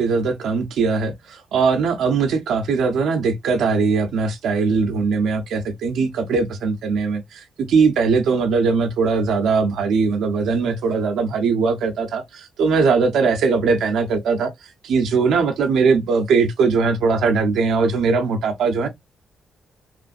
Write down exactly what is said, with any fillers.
ज़्यादा कम किया है और ना अब मुझे काफ़ी ज़्यादा ना दिक्कत आ रही है अपना स्टाइल ढूँढने में, आप कह सकते हैं कि कपड़े पसंद करने में। क्योंकि पहले तो मतलब जब मैं थोड़ा ज़्यादा भारी मतलब वज़न में थोड़ा ज़्यादा भारी हुआ करता था, तो मैं ज़्यादातर ऐसे कपड़े पहना करता था कि जो ना मतलब मेरे ब पेट को जो है थोड़ा-सा ढक दें और जो मेरा मोटापा जो है